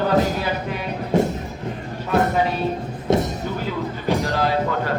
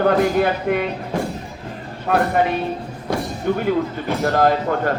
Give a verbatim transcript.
এগিয়ে আসছে সরকারি জুবিলি উচ্চ বিদ্যালয় প্রশাসন।